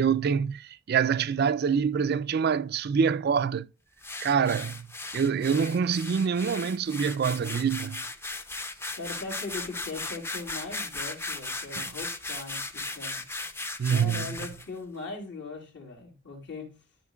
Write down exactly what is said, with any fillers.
Eu tenho, e as atividades ali, por exemplo, tinha uma de subir a corda. Cara, eu, eu não consegui em nenhum momento subir a corda, acredita? Cara, pra saber que tem, que é o que eu mais gosto, velho, que é o rock climb, cara. Cara, é o que eu mais gosto, velho, porque